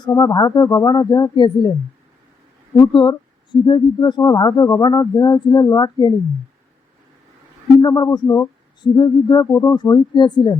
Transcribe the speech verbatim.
সময় ভারতের governor general কে ছিলেন? উত্তর, শীতের বিদ্রোহের সময় ভারতের গভর্নর জেনারেল ছিলেন লর্ড ক্যানিং। তিন নম্বর প্রশ্ন, শীতের বিদ্রোহের প্রথম শহীদ কে ছিলেন?